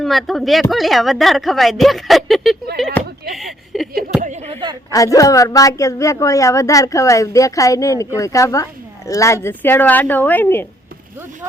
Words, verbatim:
માં તો બે કોળિયા વધારે ખવાય દેખાય આજો અમાર બાકી બે કોળિયા વધારે ખવાય દેખાય નહીં ને કોઈ કાબા લાજ શેડો આડો હોય ને